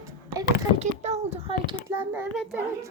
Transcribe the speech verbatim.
Evet hareketli oldu. Hareketlendi. Evet evet.